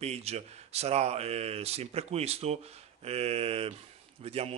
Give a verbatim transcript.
page sarà eh, sempre questo. Eh, vediamo